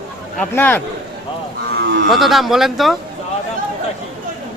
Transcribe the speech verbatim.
আপনার কত দাম বলেন তো?